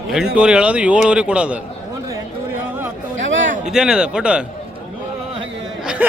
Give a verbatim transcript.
ಎಂಟೂವರೆ ಹೇಳೋದು ಏಳುವರೆ ಕೊಡೋದು. ಇದೇನಿದೆ ಫೋಟೋ